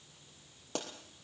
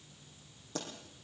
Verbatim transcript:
(no speech)